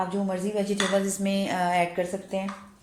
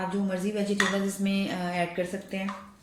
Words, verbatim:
आप जो मर्ज़ी वेजिटेबल्स इसमें ऐड कर सकते हैं।